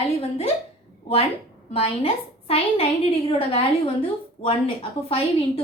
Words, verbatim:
Value வந்து one minus sin ninety டிகிரியோட value வந்து ஒன்று. அப்போ ஃபைவ் இன்ட்டு